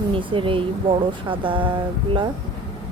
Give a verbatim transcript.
নিচের এই বড় সাদাগুলা